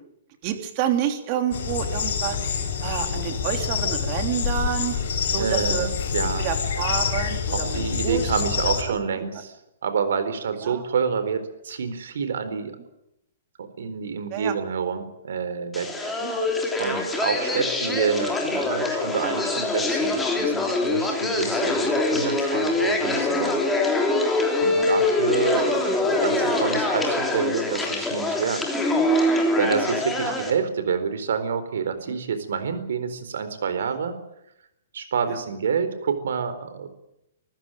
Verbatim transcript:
Gibt's da nicht irgendwo irgendwas, äh, an den äußeren Rändern, so dass Äh, sie ja, entweder fahren oder auf die mit Idee Bus kam ich oder auch schon irgendwas? längst, aber weil die Stadt so Ja. teurer wird, ziehen viele an die in die Ja, ja. Umgebung herum, äh, weg. Und es ist auch schlecht für den Und dafür wenn das jetzt wirklich die Hälfte wäre, würde ich sagen: „Ja, okay, da ziehe ich jetzt mal hin, wenigstens ein, zwei Jahre, spare Ja. bisschen Geld, gucke mal,